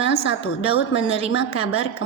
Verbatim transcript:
Satu, Daud menerima kabar